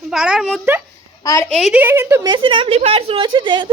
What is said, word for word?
পাড়ার মধ্যে। আর এইদিকে কিন্তু মেশিন অ্যাম্পলিফায়ার্স রয়েছে, যেহেতু